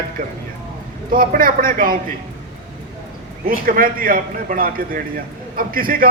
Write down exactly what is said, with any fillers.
करनी है। तो अपने अपने गांव की बूथ कमेटी आपने बना के देनी है। अब किसी गाँव